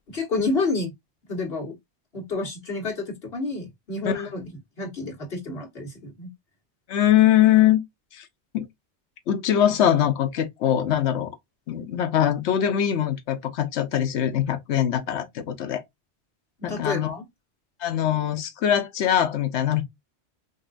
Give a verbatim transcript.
結構日本に、例えば、お夫が出張に帰った時とかに、日本のひゃっ均で買ってきてもらったりするよね。うーん。うちはさ、なんか結構、なんだろう。なんか、どうでもいいものとかやっぱ買っちゃったりするね。ひゃくえんだからってことで。なんかあの、例えばあの、スクラッチアートみたいなの